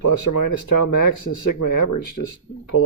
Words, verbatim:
plus or minus tau max and sigma average. Just pull